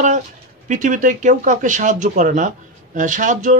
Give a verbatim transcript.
পৃথিবীতে কেউ কাউকে সাহায্য করে না, সাহায্য